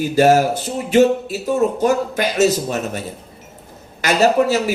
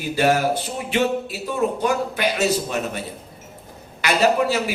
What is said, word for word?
Tidak, sujud itu rukun fi'li semua namanya. Adapun yang